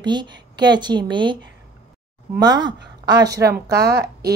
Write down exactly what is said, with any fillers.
भी कैंची में माँ आश्रम का एक